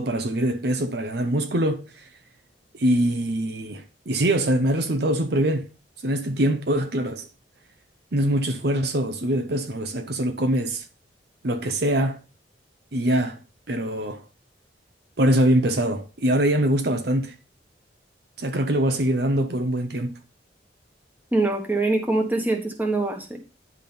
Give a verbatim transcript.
para subir de peso, para ganar músculo. Y, y sí, o sea, me ha resultado súper bien. O sea, en este tiempo, claro, es- no es mucho esfuerzo subir de peso, ¿no? O sea, que solo comes lo que sea y ya, pero por eso había empezado. Y ahora ya me gusta bastante. O sea, creo que le voy a seguir dando por un buen tiempo. No, qué bien. ¿Y cómo te sientes cuando vas? eh?